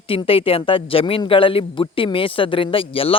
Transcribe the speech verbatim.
ತಿಂತೈತೆ ಅಂತ ಜಮೀನುಗಳಲ್ಲಿ ಬುಟ್ಟಿ ಮೇಯಿಸೋದ್ರಿಂದ ಎಲ್ಲ